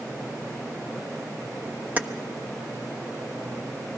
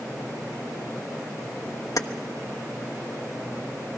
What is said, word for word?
(no speech)